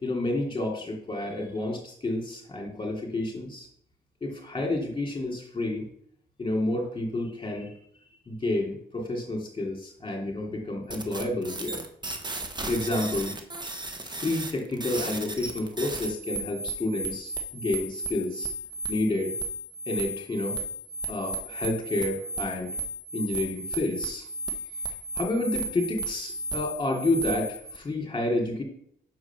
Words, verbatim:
You know, many jobs require advanced skills and qualifications. If higher education is free, you know, more people can gain professional skills and, you know, become employable here. For example, free technical and vocational courses can help students gain skills needed in it, you know, uh, healthcare and engineering fields. However, the critics uh, argue that free higher education